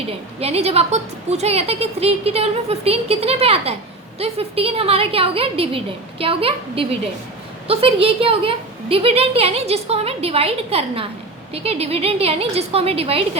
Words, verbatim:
यानी जब आपको पूछा गया था कि थ्री की टेबल में फिफ्टीन कितने पे आता है, तो ये फिफ्टीन हमारा क्या हो गया, डिविडेंड। क्या हो गया, डिविडेंड। तो फिर ये क्या हो गया, डिविडेंड यानी जिसको हमें डिवाइड करना है। ठीक है, डिविडेंड यानी जिसको हमें डिवाइड